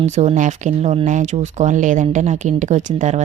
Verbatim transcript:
so నాప్కిన్లు ఉన్నాయో చూసుకోవాలి, లేదంటే నాకు ఇంటికి వచ్చిన తర్వాత